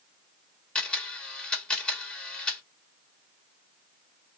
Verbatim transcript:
(no speech)